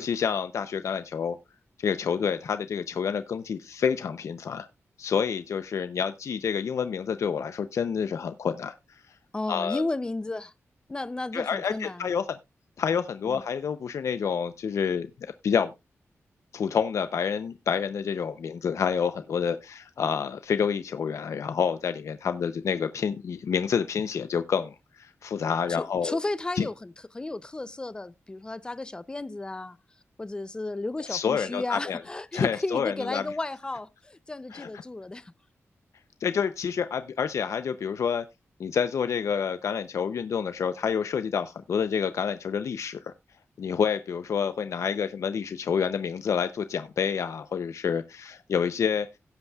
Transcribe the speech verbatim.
其像大学橄榄球这个球队，它的这个球员的更替非常频繁，所以就是你要记这个英文名字，对我来说真的是很困难。哦，呃、英文名字，那那这很困难。而且它有很，它有很多还都不是那种就是比较普通的白人白人的这种名字，它有很多的啊、呃、非洲裔球员，然后在里面他们的那个拼名字的拼写就更复杂，然后除非他有很特很有特色的，比如说他扎个小辫子啊。或者是留个小胡须啊，可以给他一个外号，这样就记得住了的。对，就是其实而而且还就比如说你在做这个橄榄球运动的时候，它又涉及到很多的这个橄榄球的历史。你会比如说会拿一个什么历史球员的名字来做奖杯啊，或者是有一些